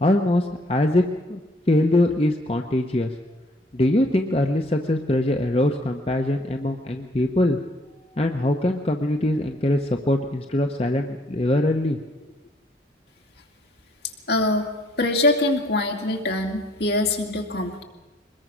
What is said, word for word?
almost as if failure is contagious. Do you think early success pressure erodes compassion among young people? And how can communities encourage support instead of silent rivalry? Uh, Pressure can quietly turn peers into competition.